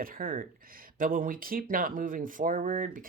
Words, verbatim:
it hurt. But when we keep not moving forward because